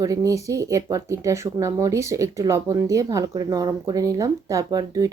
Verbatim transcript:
করে নিয়েছি। এরপর তিনটা শুকনো মরিচ একটু লবণ দিয়ে ভালো করে নরম করে নিলাম। তারপর দুই